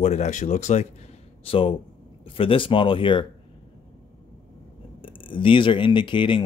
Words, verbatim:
what it actually looks like. So for this model here, these are indicating